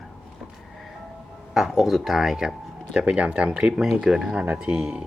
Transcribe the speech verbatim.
อ่ะองค์สุดท้ายครับจะพยายามทำคลิปไม่ให้เกินห้านาที